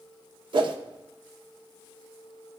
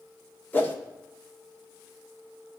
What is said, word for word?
(no speech)